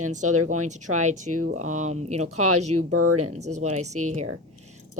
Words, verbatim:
And so they're going to try to, um, you know, cause you burdens is what I see here.